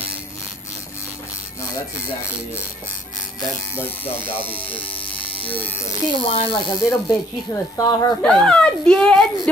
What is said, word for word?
No, that's exactly it. That's like, no, Dobby's just really pretty. She whined like a little bitch. You should have saw her face. No, I didn't.